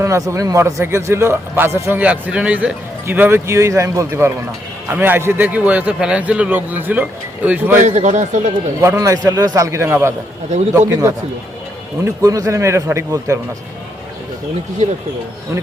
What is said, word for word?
নাসুবনি motorcycle ছিল, বাসের সঙ্গে অ্যাক্সিডেন্ট হয়েছে, কীভাবে কী হয়েছে আমি বলতে পারবো না। আমি আইসে দেখি ওই হচ্ছে ফ্যালেন্স ছিল, লোকজন ছিল ওই সময়। ঘটনাস্থল চালকিডাঙ্গা বাজার দক্ষিণ মাথা। উনি কোন ছিলেন এটা সঠিক বলতে পারবো না। উনি